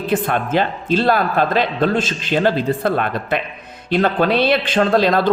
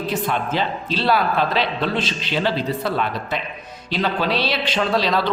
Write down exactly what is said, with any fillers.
ಸಾಧ್ಯ ಇಲ್ಲ ಅಂತಾದರೆ ಗಲ್ಲು ಶಿಕ್ಷೆಯನ್ನು ವಿಧಿಸಲಾಗುತ್ತೆ. ಇನ್ನು ಕೊನೆಯ ಕ್ಷಣದಲ್ಲಿ ಏನಾದರೂ